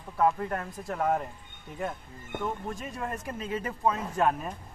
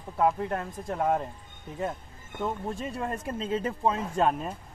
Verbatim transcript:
तो काफ़ी टाइम से चला रहे हैं, ठीक है। तो मुझे जो है इसके नेगेटिव पॉइंट्स जानने हैं